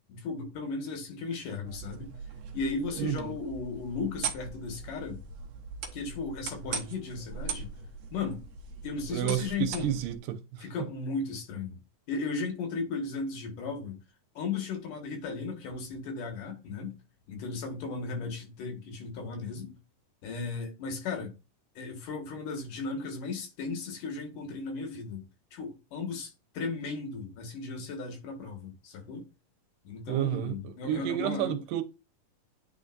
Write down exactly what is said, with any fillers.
Tipo, pelo menos é assim que eu enxergo, sabe? E aí você joga o, Uhum. o Lucas perto desse cara, que é tipo essa bolinha de ansiedade. Mano, eu não O sei se você negócio já fica encontrou. esquisito. Fica muito estranho. Eu eu já encontrei com eles antes de prova. Ambos tinham tomado Ritalina, porque ambos têm T D A H, né? Então eles estavam tomando remédio que, te- que tinham que tomar mesmo. É, mas, cara, é, foi, foi uma das dinâmicas mais tensas que eu já encontrei na minha vida. Tipo, ambos tremendo, assim, de ansiedade pra prova, sacou? Aham. Então, é, E o que é é uma. engraçado, porque eu